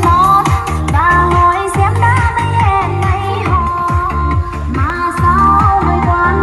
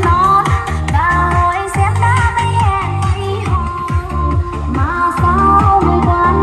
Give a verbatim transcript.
(no speech)